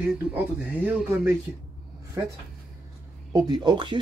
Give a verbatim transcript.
Ik doe altijd een heel klein beetje vet op die oogjes.